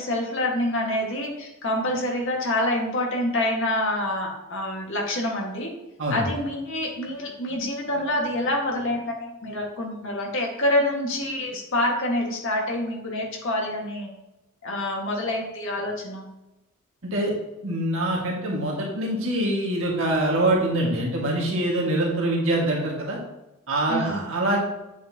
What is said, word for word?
Self learning అనేది కంపల్సరీగా చాలా ఇంపార్టెంట్ అయిన ఆహ్, లక్షణం అండి. అది అవునండి. మీ మీ మీ జీవితంలో అది ఎలా మొదలైందని మీరు అనుకుంటున్నారు? అంటే ఎక్కడ నుంచి స్పార్క్ అనేది స్టార్ట్ అయ్యి మీకు నేర్చుకోవాలి అని ఆహ్, మొదలైంది ఆలోచన? అంటే నాకంటే మొదటి నుంచి ఇదొక అలవాటుందండి. అంటే మనిషి ఏదో నిరంతర విద్యార్థి అంటారు కదా! ఆహ్, హ్మ్. అలా